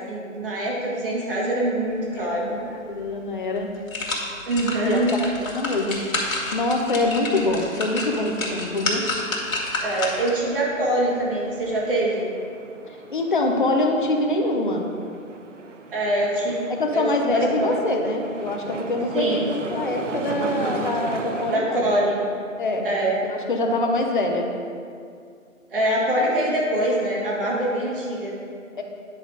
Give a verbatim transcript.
E na época, duzentos reais era muito caro. Não era? Uhum. Nossa, é muito bom. Foi muito bom esse tempo, viu? É, eu tive a poli também. Você já teve? Então, poli eu não tive nenhuma. É, eu tive... é que eu sou mais velha que você, né? Eu acho que é porque eu não fui na época da, da, da, da poli. É, é, acho que eu já estava mais velha. É, a poli veio depois, né? A Bárbara é bem antiga.